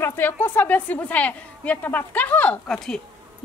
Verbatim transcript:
तो एको सब बेसी बुझाए। ये एक बात का हो कथी